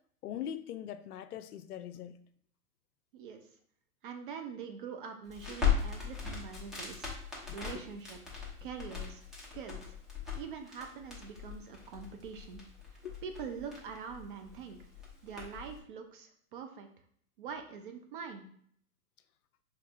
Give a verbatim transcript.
Only thing that matters is the result. Yes. And then they grow up measuring everything by results, relationship, careers, skills, even happiness becomes a competition. People look around and think, their life looks perfect. Why isn't mine?